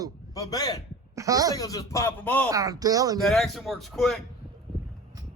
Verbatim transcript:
But man, huh? This thing will just pop them off. I'm telling you. That action works quick.